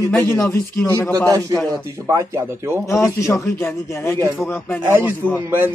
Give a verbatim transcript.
Megint a viszkiről meg a pálinkáról. Hívd a testvéredet is, a bátyádat, jó? De azt is, igen, igen, együtt fognak menni. Együtt fogunk menni.